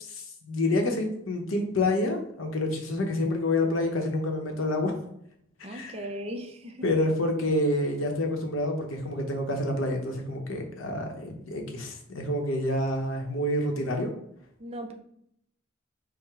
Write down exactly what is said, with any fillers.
s- diría que soy un team playa, aunque lo chistoso es que siempre que voy a la playa casi nunca me meto al agua, Ok. pero es porque ya estoy acostumbrado porque es como que tengo casa en la playa, entonces como que ah, X, es como que ya es muy rutinario. No,